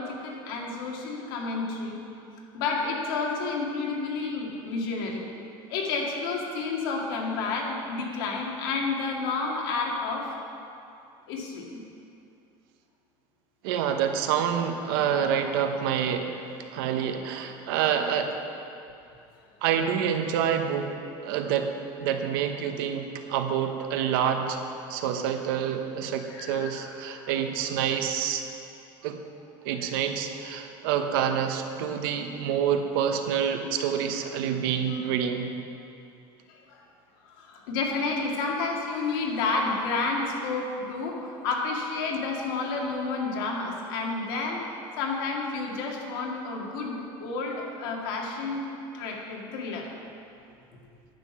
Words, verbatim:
political and social commentary, but it's also incredibly visionary. It explores themes of empire, decline, and the long arc of history. Yeah, that sound uh, right up my alley. Uh, I, I do enjoy book uh, that that make you think about a large societal structures. It's nice. Uh, it's nice. Uh, corners to the more personal stories you've been reading. Definitely, sometimes you need that grand scope to appreciate the smaller movement dramas, and then sometimes you just want a good old uh, fashioned thr- thriller.